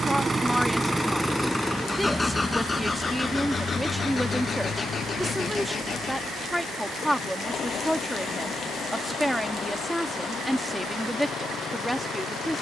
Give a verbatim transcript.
Cross Marius College. This was the expedient of which he was in search, the solution of that frightful problem which was torturing him, of sparing the assassin and saving the victim, to rescue the prisoner.